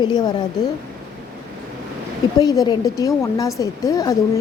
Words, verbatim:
வெளியே வராது. இப்போ இதை ரெண்டுத்தையும் ஒன்றா சேர்த்து அது உள்ள